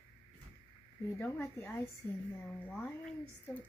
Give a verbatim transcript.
You don't have the icing now. Why are you still